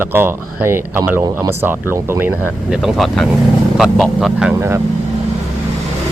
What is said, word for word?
แล้วก็ให้เอามาลงเอามาสอดลงตรงนี้นะฮะเดี๋ยวต้องถอดถังถอดเบาะถอดถังนะครับ